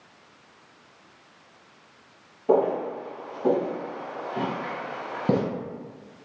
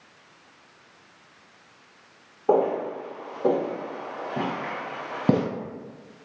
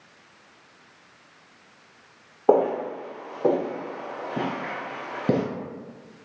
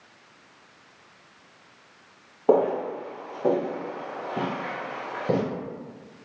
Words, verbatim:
(no speech)